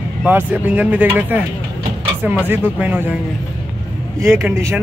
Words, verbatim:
बाहर से अब इंजन भी देख लेते हैं, इससे मज़ीद मुतमईन हो जाएंगे। ये कंडीशन